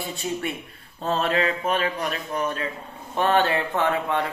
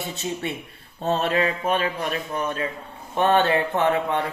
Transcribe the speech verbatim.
Si Chipin. Father, Father, Father, Father. Father, Father, Father,